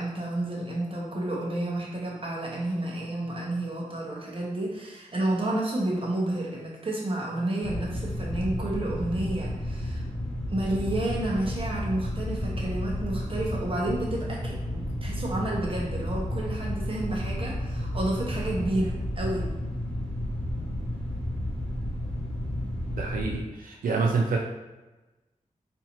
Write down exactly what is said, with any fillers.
إمتى وانزل إمتى وكل أغنية محتاجة أبقى على أنهي مقام وأنهي وتر والحاجات دي، الموضوع نفسه بيبقى مبهر إنك تسمع أغنية لنفس الفنان كل أغنية مليانة مشاعر مختلفة كلمات مختلفة، وبعدين بتبقى ك- تحسه عمل بجد اللي هو كل حد ساهم بحاجة أضافت حاجة كبيرة أوي. ده حقيقي. يعني مثلا